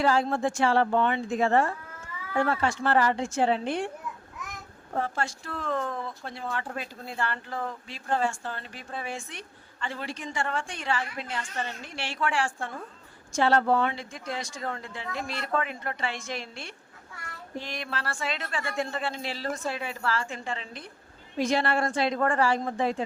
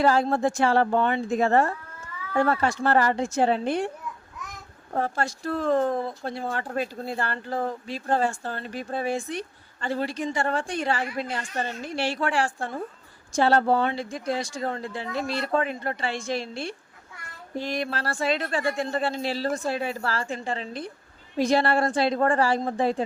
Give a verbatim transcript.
రాగి ముద్ద చాలా బాగుంది కదా, అది మా కస్టమర్ ఆర్డర్ ఇచ్చారండి. ఫస్ట్ కొంచెం వాటర్ పెట్టుకుని దాంట్లో బీప్రా వేస్తామండి. బీప్రా వేసి అది ఉడికిన తర్వాత ఈ రాగి పిండి వేస్తానండి. నెయ్యి కూడా వేస్తాను. చాలా బాగుండిద్ది, టేస్ట్గా ఉండిద్దండి. మీరు కూడా ఇంట్లో ట్రై చేయండి. ఈ మన సైడు పెద్ద తింటారు కానీ నెల్లూరు సైడ్ అయితే బాగా తింటారండి. విజయనగరం సైడ్ కూడా రాగి ముద్ద అయితే